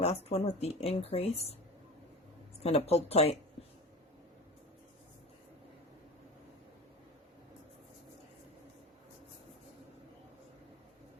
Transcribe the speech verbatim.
Last one with the increase. It's kind of pulled tight.